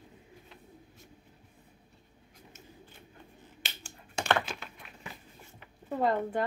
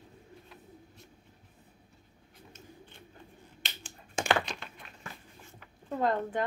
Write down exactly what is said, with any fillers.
Well done.